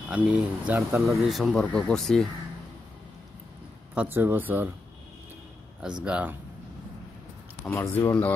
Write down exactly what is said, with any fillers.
আমি যার তার লগে সম্পর্ক করছি পাঁচ ছয় বছর, আজকা আমার জীবনটা